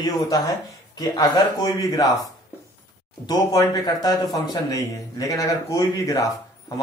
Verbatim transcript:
ये होता है कि अगर कोई भी ग्राफ दो पॉइंट पे कटता है तो फंक्शन नहीं है, लेकिन अगर कोई भी ग्राफ